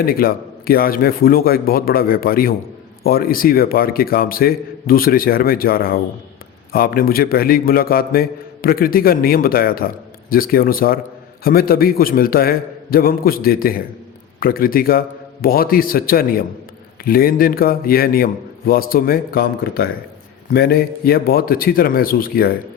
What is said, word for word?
निकला कि आज मैं फूलों का एक बहुत बड़ा व्यापारी हूँ और इसी व्यापार के काम से दूसरे शहर में जा रहा हूँ। आपने मुझे पहली मुलाकात में प्रकृति का नियम बताया था, जिसके अनुसार हमें तभी कुछ मिलता है जब हम कुछ देते हैं। प्रकृति का बहुत ही सच्चा नियम, लेन देन का यह नियम वास्तव में काम करता है। मैंने यह बहुत अच्छी तरह महसूस किया है।